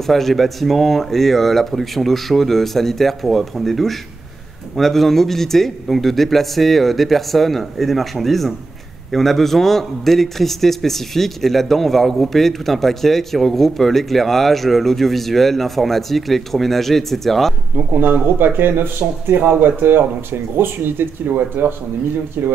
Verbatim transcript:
chauffage des bâtiments et euh, la production d'eau chaude sanitaire pour euh, prendre des douches. On a besoin de mobilité, donc de déplacer euh, des personnes et des marchandises. Et on a besoin d'électricité spécifique, et là-dedans on va regrouper tout un paquet qui regroupe l'éclairage, l'audiovisuel, l'informatique, l'électroménager, et cetera. Donc on a un gros paquet, neuf cents térawattheures, donc c'est une grosse unité de kilowattheures, ce sont des millions de kilowattheures.